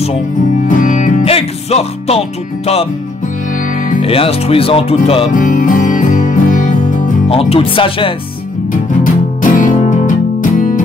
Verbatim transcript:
son, exhortant tout homme et instruisant tout homme en toute sagesse.